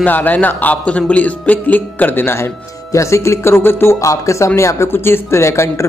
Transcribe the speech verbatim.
आ रहा है ना, आपको सिंपली इस पे क्लिक कर देना है। जैसे क्लिक करोगे तो आपके सामने यहाँ पे कुछ इस तरह का इंटरव्यू